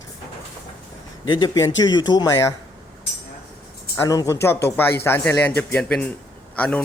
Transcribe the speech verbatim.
เดี๋ยวจะเปลี่ยนชื่อ YouTube ใหม่อ่ะอานนท์คนชอบตกปลาอีสานไทยแลนด์จะเปลี่ยนเป็นอานนท์